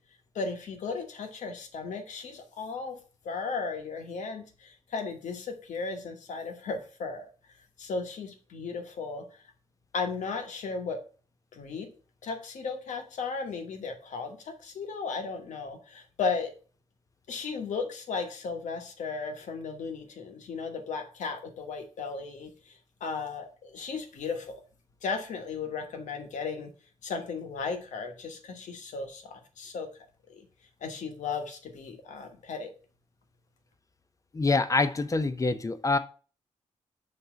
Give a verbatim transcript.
But if you go to touch her stomach, she's all fur. Your hand kind of disappears inside of her fur. So she's beautiful. I'm not sure what breed tuxedo cats are. Maybe they're called tuxedo. I don't know. But she looks like Sylvester from the Looney Tunes, you know, the black cat with the white belly. Uh, she's beautiful. Definitely would recommend getting something like her just because she's so soft, so cuddly, and she loves to be um, petted. Yeah, I totally get you. Uh,